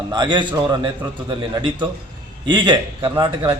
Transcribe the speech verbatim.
ನಾಗೇಶ್ ರವರ ನೇತೃತ್ವದಲ್ಲಿ ನಡೀತು. ಹೀಗೆ ಕರ್ನಾಟಕ ರಾಜ್ಯ